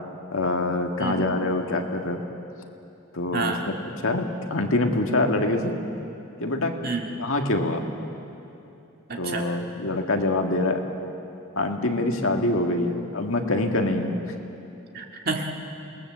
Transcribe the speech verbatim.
अ, कहाँ जा रहे हो, क्या कर रहे हो? तो उसने हाँ। पूछा, आंटी ने पूछा लड़के से कि बेटा हम्म। कहाँ के हो आप? अच्छा। तो लड़का जवाब दे रहा है, आंटी मेरी शादी हो गई है, अब मैं कहीं का नहीं हूँ।